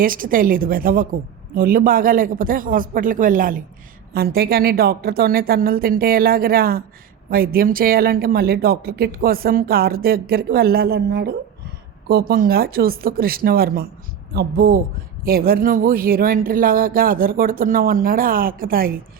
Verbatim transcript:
Taste తెలీదు వెదవకు. ఒళ్ళు బాగా లేకపోతే హాస్పిటల్కి వెళ్ళాలి, అంతేకాని డాక్టర్తోనే తన్నులు తింటే ఎలాగరా? వైద్యం చేయాలంటే మళ్ళీ డాక్టర్ కిట్ కోసం కారు దగ్గరికి వెళ్ళాలన్నాడు కోపంగా చూస్తూ కృష్ణవర్మ. అబ్బో, ఎవరు నువ్వు హీరో ఎంట్రీ లాగా అదర కొడుతున్నావు అన్నాడు ఆకతాయి.